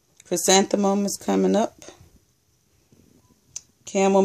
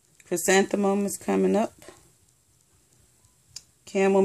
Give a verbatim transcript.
Chrysanthemum is coming up. Chamomile.